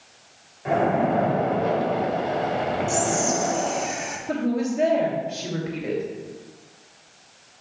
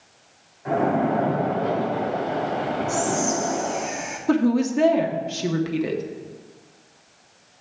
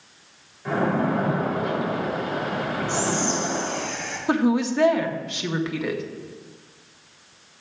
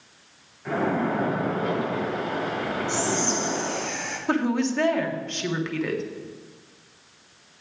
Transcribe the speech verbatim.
"But who is there?" she repeated.